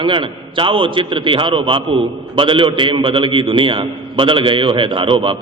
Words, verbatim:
आंगण चावो चित्र तिहारो बापू, बदलो टेम बदल गई दुनिया, बदल गयो है धारो बापू।